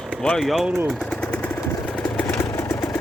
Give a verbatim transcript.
Vay yavrum.